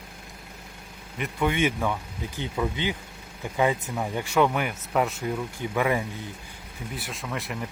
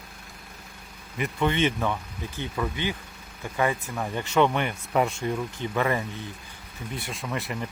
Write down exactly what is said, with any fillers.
Відповідно, який пробіг, така і ціна. Якщо ми з першої руки беремо її, тим більше, що ми ще не